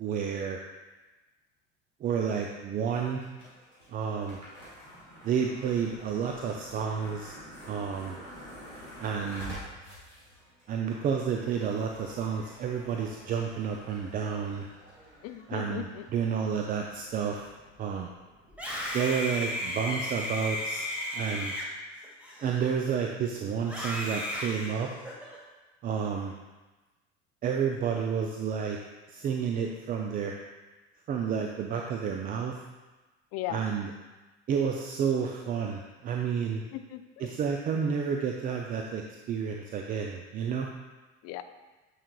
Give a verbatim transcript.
where, or like one, um, they played a lot of songs, um, and and because they played a lot of songs, everybody's jumping up and down and doing all of that stuff. Um, there were like bounce abouts, and and there's like this one song that came up. Um, everybody was like singing it from their from like the back of their mouth, Yeah. and it was so fun. I mean, it's like I'll never get to have that experience again, you know? Yeah.